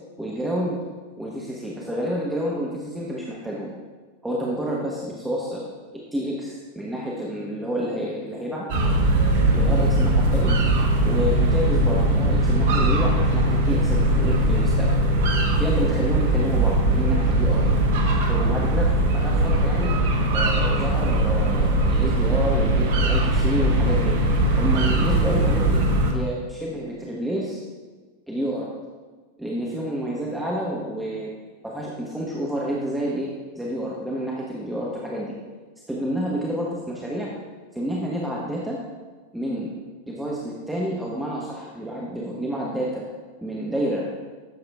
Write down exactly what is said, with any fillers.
والجراوند والفي سي سي، بس غالبا الجراوند والفي سي سي انت مش محتاجهم، هو انت مجرد بس بتوصل التي اكس من ناحيه اللي هو اللي, اللي هيبعت والار اكس الناحيه الثانيه، وبتعكس برضه الار اكس الناحيه اللي هيبعت ناحيه التي اكس اللي المستقبل، في انت بتخليهم يتكلموا بعض من ناحيه اليو ار، وبعد كده بعد فتره يعني ظهر الاس دي ار والاي تي سي والحاجات دي. هما الاس دي ار هي شبه بتريبليس اليو ار لان فيهم مميزات اعلى ومفيهاش مفهومش اوفر هيد زي الايه زي اليو ار، ده من ناحيه اليو ار والحاجات دي. استخدمناها قبل كده برضه في مشاريع في ان احنا نبعت داتا من ديفايس للتاني، او بمعنى اصح نبعت نبعت داتا من دايره